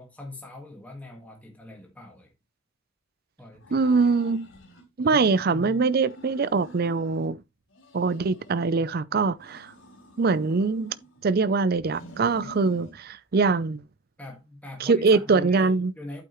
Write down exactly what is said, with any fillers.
คอนซัลท์หรือว่าแนวออดิตอะไรหรือเปล่าเอ่ยออดิอืตมไม่ค่ะไม่ไม่ได้ไม่ได้ออกแนวออดิตอะไรเลยค่ะก็เหมือนจะเรียกว่าอะไรเดี๋ยวก็คืออย่าง แบบแบบบริ คิว เอ ษัทอยู่ในตรวจงาน อยู่ใน